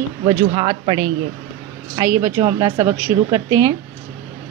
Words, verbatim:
वजूहात पढ़ेंगे। आइए बच्चों, हम अपना सबक शुरू करते हैं।